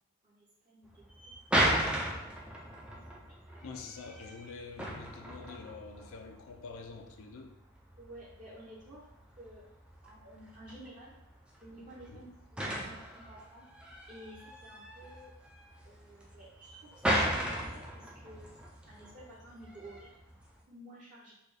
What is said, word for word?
Ouais, c'est ça. Je voulais, je voulais te demander genre, de faire une comparaison entre les deux. Ouais, ben honnêtement, je trouve que en, en général, le niveau des femmes sont comparables. Et ça, c'est un peu. Euh, ouais, je trouve que c'est un peu parce que en Espagne, par exemple, on est gros, moins chargé.